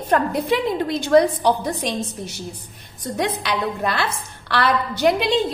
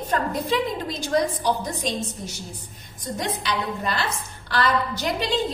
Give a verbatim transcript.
from different individuals of the same species. So these allografts are generally